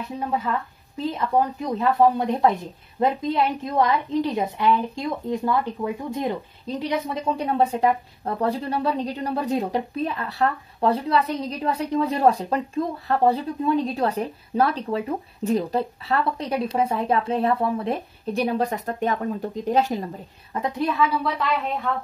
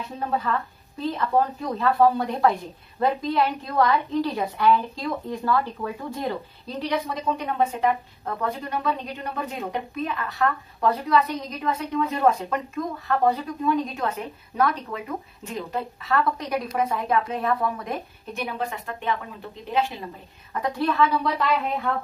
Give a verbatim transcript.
Rational number हा P upon Q ह्या form मध्ये पाहिजे, wear P and Q R integers and Q is not equal to zero. Integers मध्ये कोणते numbers येतात? Positive number, negative number, zero. तर P हा पॉझिटिव्ह असेल, निगेटिव्ह असेल किंवा झिरो असेल, पण क्यू हा पॉझिटिव्ह किंवा निगेटिव्ह असेल, नॉट इक्वल टू झिरो. तर हा फक्त इथे डिफरन्स आहे की आपल्या ह्या फॉर्म मध्ये हे जे नंबर्स असतात ते आपण म्हणतो की ते रॅशनल नंबर आहे. आता थ्री हा नंबर काय आहे? हा